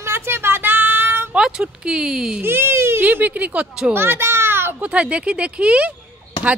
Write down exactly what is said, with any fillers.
আছে বাদাম। ও ছুটকি কি বিক্রি করছো? বাদাম। কোথায় দেখি দেখি।